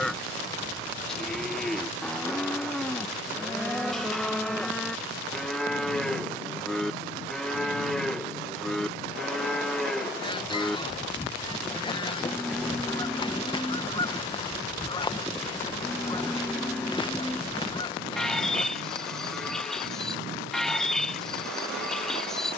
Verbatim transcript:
(no speech)